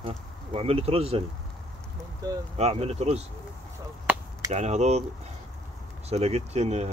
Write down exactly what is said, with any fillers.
ها وعملت رز انا ممتاز اه عملت رز يعني هذول سلقتن